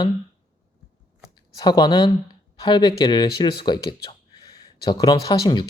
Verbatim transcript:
사과는 팔백 개를 실을 수가 있겠죠. 자, 그럼 사십육